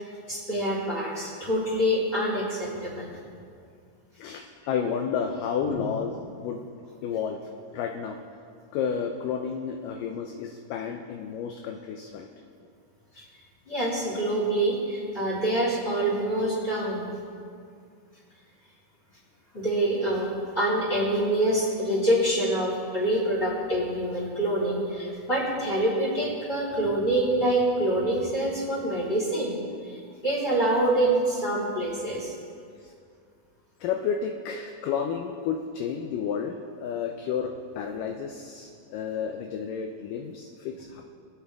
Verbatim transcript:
spare parts. Totally unacceptable. I wonder how laws would evolve right now. C- cloning uh, humans is banned in most countries, right? Yes, globally, uh, there's almost um, the uh, unanimous rejection of reproductive human cloning, but therapeutic uh, cloning, like cloning cells for medicine, is allowed in some places. Therapeutic cloning could change the world, uh, cure paralysis, uh, regenerate limbs, fix